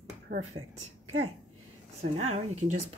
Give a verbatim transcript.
Perfect. Okay, so now you can just